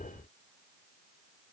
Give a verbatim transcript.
(no speech)